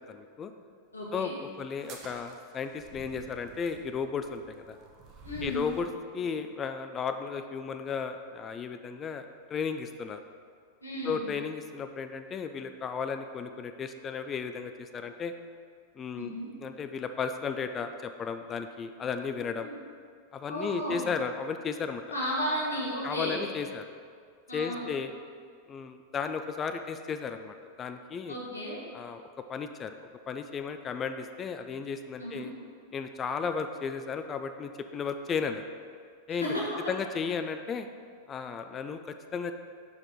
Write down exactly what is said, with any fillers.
చెప్తాను మీకు. So, okay. ఒకలే ఒక సైంటిస్ట్‌లు ఏం చేశారంటే, ఈ రోబోట్స్ ఉంటాయి కదా! ఈ హ్మ్. రోబోట్స్‌కి ఆహ్, నార్మల్‌గా హ్యూమన్‌గా అయ్యే విధంగా ట్రైనింగ్ ఇస్తున్నారు. సో, హ్మ్. ట్రైనింగ్ ఇస్తున్నప్పుడేంటంటే, వీళ్ళకి కావాలని కొన్ని కొన్ని టెస్ట్‌లనేవి ఏ విధంగా చేశారంటే, హ్మ్. హుహు. అంటే వీళ్ళ పర్సనల్ డేటా చెప్పడం దానికి, అదన్నీ వినడం, అవన్నీ ఓహ్! చేశారు. అవన్నీ చేశారన్నమాట. కావాలని. ఓకే. కావాలని చేశారు. ఆ! చేస్తే హ్మ్. దాన్ని ఒకసారి టెస్ట్ చేశారన్నమాట. దానికి ఆహ్, ఒక పనిచ్చారు. ఒక పని చేయమని కమాండ్ ఇస్తే అదేం చేసిందంటే, హుహు. నేను చాలా వర్క్ చేసేసాను కాబట్టి నువ్వు చెప్పిన వర్క్ చేయనన్నది. "ఏయ్! నువ్వు ఖచ్చితంగా చెయ్యి" అనంటే, ఆహ్, నన్ను ఖచ్చితంగా